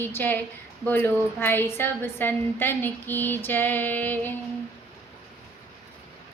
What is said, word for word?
जय। बोलो भाई सब संतन की जय।